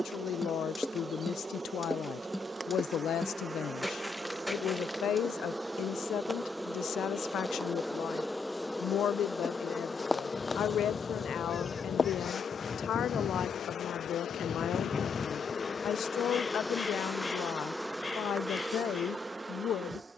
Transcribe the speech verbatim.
unnaturally large through the misty twilight, was the last to vanish. It was a phase of incessant dissatisfaction with life, morbid but inevitable. I read for an hour, and then, tired alike of my book and my own company, I strolled up and down the drive, to cry that they would